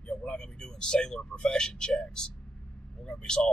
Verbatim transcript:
you know, we're not going to be doing sailor profession checks. We're going to be solving